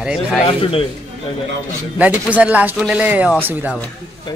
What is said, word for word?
अरे भाई नदी पूछा लास्ट होने ले असुविधा हो।